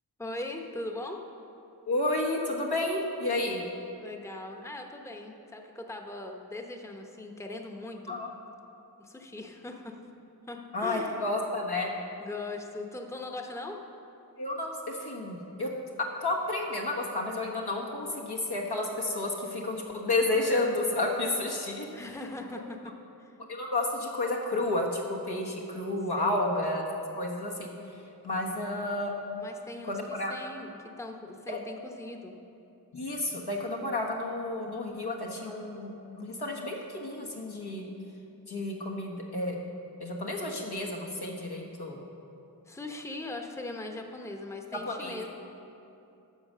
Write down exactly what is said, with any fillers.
Oi, tudo bom? Oi, tudo bem? E aí? Legal. Ah, eu tô bem. Sabe o que que eu tava desejando assim, querendo muito? Um sushi. Ai, tu gosta, né? Gosto. Tu, tu não gosta, não? Eu não, assim, eu tô aprendendo a gostar, mas eu ainda não consegui ser aquelas pessoas que ficam, tipo, desejando, sabe, sushi. Eu não gosto de coisa crua, tipo peixe cru, Sei. algas, coisas assim. Mas ah, Mas tem uns quando eu que morava. sem, que tão, co- sem, tem cozido. Isso, daí quando eu morava no, no Rio, até tinha um, um restaurante bem pequenininho, assim, de, de comida é, é japonesa ou é chinesa, não sei direito. Sushi, eu acho que seria mais japonesa, mas tem Japonês. chinesa.